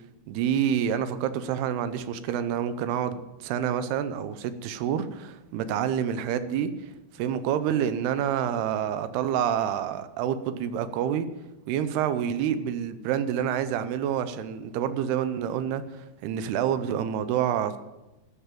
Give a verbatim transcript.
دي انا فكرت بصراحة انا ما عنديش مشكلة ان انا ممكن اقعد سنة مثلا او ست شهور بتعلم الحاجات دي، في مقابل ان انا اطلع اوتبوت يبقى قوي وينفع ويليق بالبراند اللي انا عايز اعمله. عشان انت برضو زي ما قلنا ان في الاول بتبقى الموضوع